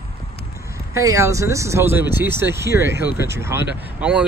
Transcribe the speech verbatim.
Hey Allison, this is Jose Batista here at Hill Country Honda. I want